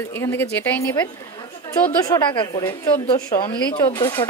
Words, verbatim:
এখান থেকে যেটাই নেবেন চোদ্দোশো টাকা করে, চোদ্দোশো অনলি চোদ্দোশো